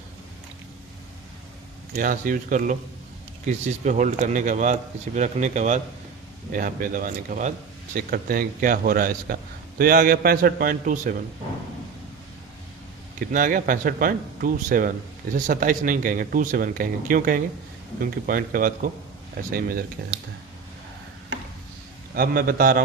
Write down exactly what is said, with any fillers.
यहाँ से यूज कर लो। किसी चीज़ पे होल्ड करने के बाद, किसी पे रखने के बाद, यहाँ पे दबाने के बाद चेक करते हैं कि क्या हो रहा है इसका। तो ये आ गया पैंसठ पॉइंट टू सेवन। कितना आ गया? पैंसठ पॉइंट टू सेवन। इसे सत्ताईस नहीं कहेंगे, टू सेवन कहेंगे। क्यों कहेंगे? क्योंकि पॉइंट के बाद को ऐसे ही मेजर किया जाता है। अब मैं बता रहा हूँ